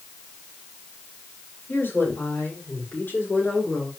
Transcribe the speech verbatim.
Years went by, and the beeches went on growth.